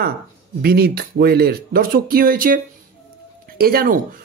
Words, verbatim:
বিনীত গোয়েলের। দর্শক কি হয়েছে এ জানো?